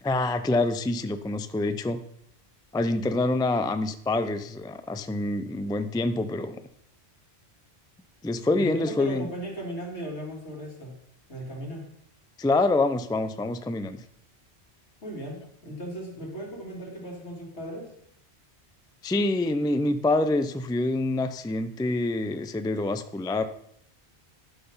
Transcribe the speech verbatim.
Ah, claro, sí, sí lo conozco. De hecho, allí internaron a, a mis padres a- hace un buen tiempo, pero les fue bien, les ¿Ahorita fue me bien. acompaña caminando y hablamos sobre esto en el camino? Claro, vamos, vamos, vamos caminando. Muy bien. Entonces, ¿me puede comentar qué pasó con sus padres? Sí, mi, mi padre sufrió de un accidente cerebrovascular.